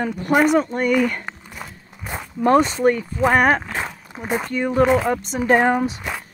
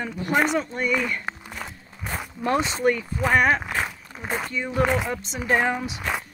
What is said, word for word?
And pleasantly mostly flat with a few little ups and downs.